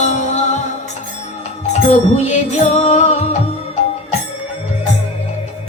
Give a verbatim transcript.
প্রভু এ